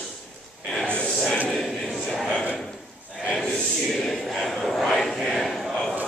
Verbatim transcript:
and ascended into heaven, and is seated at the right hand of the